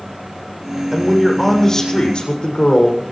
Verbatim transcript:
And when you're on the streets with the girl,